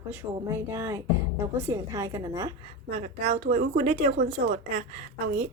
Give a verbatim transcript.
ก็โชว์ไม่ได้เราก็เสี่ยงทายกันนะนะมากับเก้าถ้วยอุ้ยคุณได้เจอคนโสดอ่ะเอางี้